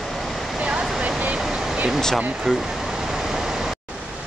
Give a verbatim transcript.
Det er den samme kø.